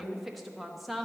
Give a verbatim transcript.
fixed upon some